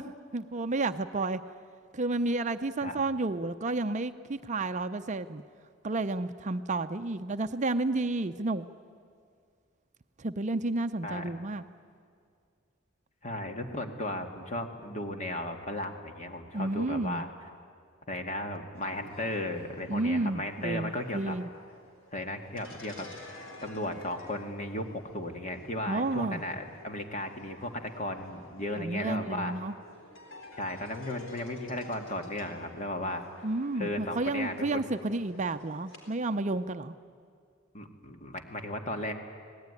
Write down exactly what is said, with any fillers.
เพราะไม่อยากสปอยคือมันมีอะไรที่ซ่อนๆอยู่แล้วก็ยังไม่คลี่คลายร้อยเปอร์เซ็นต์ก็เลยยังทำต่อได้อีกแล้วนักแสดงเล่นดีสนุกเธอเป็นเรื่องที่น่าสนใจดูมากใช่แล้วส่วนตัวผมชอบดูแนวฝรั่งอะไรเงี้ยผมชอบดูแบบว่าอะไรนะแบบ Mindhunter อะไรพวกนี้ครับ Mindhunter มันก็เกี่ยวกับอะไรนะเกี่ยวกับเกี่ยวกับตำรวจสองคนในยุคหกสิบอะไรเงี้ยที่ว่าช่วงนั้นอ่ะอเมริกาจะมีพวกฆาตกรเยอะอะไรเงี้ยแล้วแบบว่าใช่ตอนนั้นมันยังไม่มีฆาตกรต่อเนื่องครับแล้วแบบว่าเออเขายังเขายังสืบคดีอีกแบบเหรอไม่เอามาโยงกันเหรอหมายถึงว่าตอนแรก